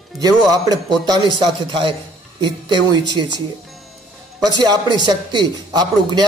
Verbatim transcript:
જેવો આપણે પોતાની સાથે થાય તેવું ઈચ્છીએ છીએ. પછી આપણી શક્તિ, આપણું જ્ઞાન